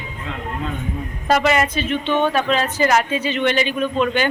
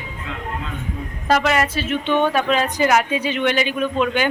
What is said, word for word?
তারপরে আছে জুতো, তারপরে আছে রাতে যে জুয়েলারি গুলো পরবে